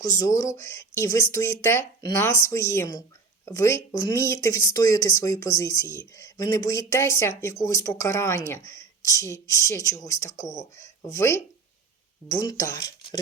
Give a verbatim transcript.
точку зору, і ви стоїте на своєму. Ви вмієте відстоювати свої позиції. Ви не боїтеся якогось покарання чи ще чогось такого. Ви бунтар.